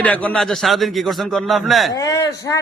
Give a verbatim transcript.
এখন না, সারাদিন কি করছেন করেন আপনি?